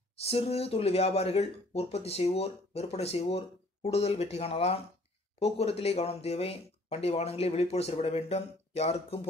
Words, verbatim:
சிறு தொழில் வியாபாரிகள், உற்பத்தி செய்வோர், விற்பனை செய்வோர் கூடுதல் வெற்றி காணலாம். போக்குவரத்திலே கவனம் தேவை. வண்டி வாகனங்களில் விழிப்போடு செயல்பட வேண்டும். யாருக்கும்